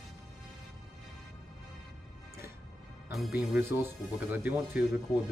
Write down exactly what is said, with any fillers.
I'm being resourceful because I do want to record the